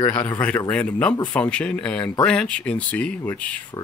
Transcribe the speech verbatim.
How to write a random number function and branch in C, which for